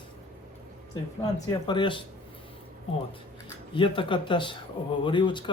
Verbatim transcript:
Це і Франція, Париж. От. Є така теж говорівочка.